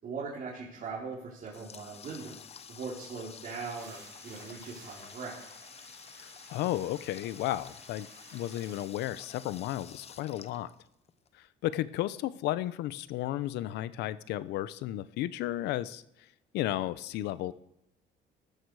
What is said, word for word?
the water can actually travel for several miles into it before it slows down or you know reaches higher ground. Oh, okay. Wow. I wasn't even aware. Several miles is quite a lot. But could coastal flooding from storms and high tides get worse in the future as, you know, sea level